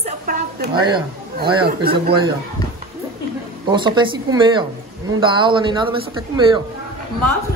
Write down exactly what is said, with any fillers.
Olha, olha, coisa boa aí, ó. Então só pensa em comer, ó. Não dá aula nem nada, mas só quer comer, ó.